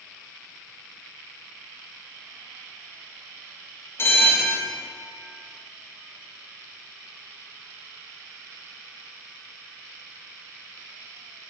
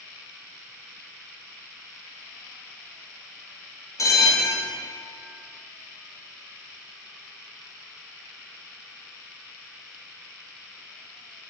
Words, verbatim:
(no speech)